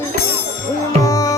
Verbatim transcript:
(no speech)